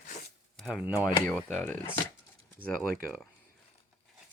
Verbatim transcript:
I have no idea what that is. Is that like a